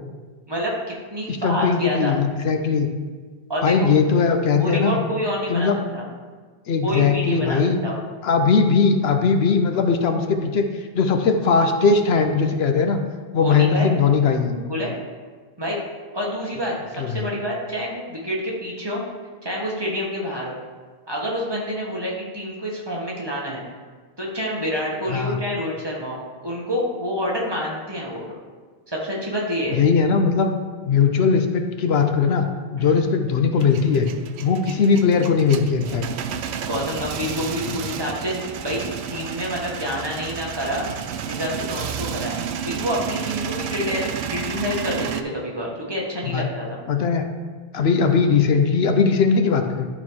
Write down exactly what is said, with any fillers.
मतलब कितनी fast stumping गया की, था। एग्जैक्टली। और भाई देखो, ये तो है, वो कहते हैं ना रिकॉर्ड कोई और नहीं कि बना मतलब सकता, कोई भी एग्जैक्टली नहीं exactly बना भाई। सकता। अभी भी अभी भी मतलब स्टंप्स के पीछे जो सबसे फास्टेस्ट हैंड जिसे कहते हैं ना, वो धोनी का महेंद्र है, सिंह धोनी का ही है। बिल्कुल है भाई। और दूसरी बात, एग्जैक्टली सबसे भाई। बड़ी बात, चाहे वो विकेट के पीछे हो, चाहे वो स्टेडियम के बाहर हो, अगर उस बंदे ने बोला कि टीम को इस फॉर्म में खिलाना है, तो चाहे विराट कोहली हो हाँ, चाहे रोहित शर्मा हो, उनको वो ऑर्डर मानते हैं वो लोग। सबसे अच्छी बात ये है। यही है ना मतलब, म्यूचुअल रिस्पेक्ट की बात करें ना, जो रिस्पेक्ट धोनी को मिलती है वो किसी भी प्लेयर को नहीं मिलती है इनफैक्ट। गौतम गंभीर को भी उस हिसाब से भाई टीम में मतलब जाना नहीं ना करा, जिस हिसाब से धोनी को करा है कि वो अपनी टीम को भी क्रिटिसाइज कर देते थे कभी कभार, जो कि अच्छा नहीं भाई लगता था। पता है, अभी अभी रिसेंटली अभी रिसेंटली की बात करें